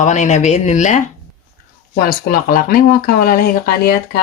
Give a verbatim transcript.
qabanayna biidni illaah waan isku laqlaqnay waa ka walaalahayga qaaliyaadka